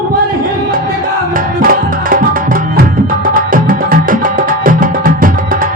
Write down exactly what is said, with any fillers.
(no speech)